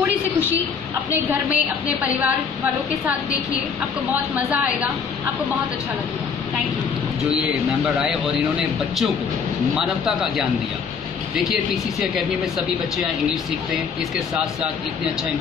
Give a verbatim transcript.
थोड़ी सी खुशी अपने घर में अपने परिवार वालों के साथ देखिए, आपको बहुत मज़ा आएगा, आपको बहुत अच्छा लगेगा। Thank you. जो ये मेंबर आए और इन्होंने बच्चों को मानवता का ज्ञान दिया। देखिए पीसीसी एकेडमी में सभी बच्चे यहाँ इंग्लिश सीखते हैं, इसके साथ साथ इतने अच्छा